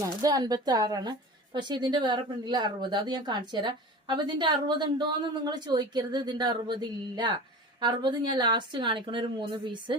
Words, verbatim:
ഇത് അൻപത്തി ആറാണ്. പക്ഷെ ഇതിന്റെ വേറെ പ്രിന്റിൽ അറുപത്, അത് ഞാൻ കാണിച്ചു തരാം. അപ്പൊ ഇതിന്റെ അറുപത് ഉണ്ടോന്ന് നിങ്ങൾ ചോദിക്കരുത്. ഇതിന്റെ അറുപത് ഇല്ല. അറുപത് ഞാൻ ലാസ്റ്റ് കാണിക്കണ ഒരു മൂന്ന് പീസ്